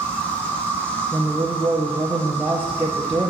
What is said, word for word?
When the little boy was rubbing his eyes to get the dirt